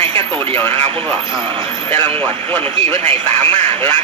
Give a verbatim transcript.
ให้แค่ตัวเดียวนะครับคุณพ่อแต่ละงวดงวดเมื่อกี้เพิ่นให้สามมาลัก